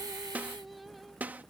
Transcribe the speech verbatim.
(no speech)